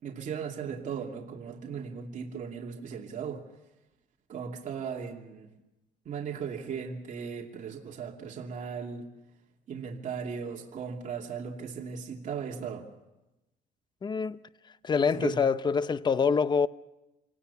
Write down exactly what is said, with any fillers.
me pusieron a hacer de todo, ¿no? Como no tengo ningún título ni algo especializado, como que estaba en manejo de gente, pres- o sea, personal, inventarios, compras, o sea, lo que se necesitaba, ahí estaba. Mm, Así excelente, o que sea, tú eres el todólogo